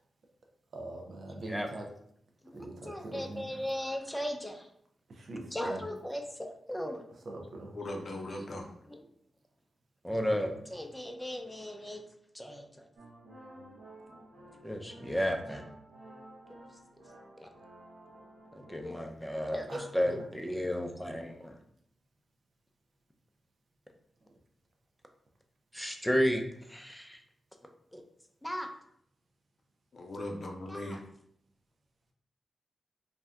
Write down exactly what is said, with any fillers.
Aa, beni Yeah. tak, beni takıyorum. Çay içeceğim. Şu içeceğim. Sabra. What up, though? What up, though? What up? Just yapping. Get my uh, start the hell thing. Street. Stop. What up, though, man?